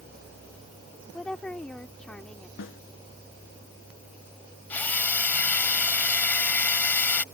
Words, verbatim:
Whatever your charming and